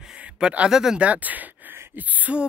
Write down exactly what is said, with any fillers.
But other than that, it's so